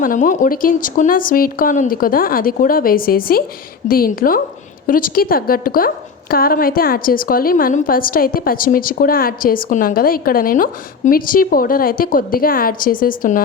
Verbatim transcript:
మనము ఉడికించుకున్న sweet corn ఉంది కదా, అది కూడా వేసేసి దీంట్లో రుచికి తగ్గట్టుగా కారం అయితే యాడ్ చేసుకోవాలి. మనం ఫస్ట్ అయితే పచ్చిమిర్చి కూడా యాడ్ చేసుకున్నాం కదా, ఇక్కడ నేను మిర్చి పౌడర్ అయితే కొద్దిగా యాడ్ చేసేస్తున్నాను.